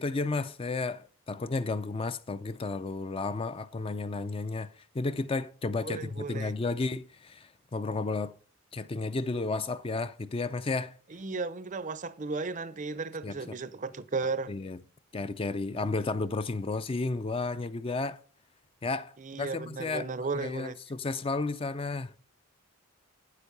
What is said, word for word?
Itu aja Mas, saya takutnya ganggu Mas, atau mungkin terlalu lama aku nanya-nanyanya. Jadi kita coba Boleh, chatting-chatting boleh. lagi lagi, ngobrol-ngobrol lewat chatting aja dulu WhatsApp ya, itu ya Mas ya. Iya, mungkin kita WhatsApp dulu aja nanti. Ntar kita bisa Siap-siap. bisa tukar-tukar. Iya, cari-cari, ambil sambil browsing-browsing, guanya juga. Ya, Iya, makasih Mas ya. benar-benar boleh, Oke, ya. boleh. Sukses selalu di sana.